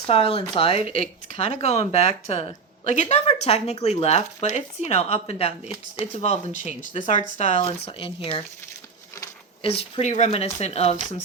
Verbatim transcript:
style inside, it's kind of going back to, like, it never technically left, but it's, you know, up and down. It's it's evolved and changed. This art style in, in here is pretty reminiscent of some